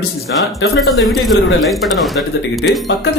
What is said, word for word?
டெஃபினட்டா இந்த வீடியோக்கு லைக் பட்டனை தட்டி தட்டிக்கிட்டு பக்கத்துல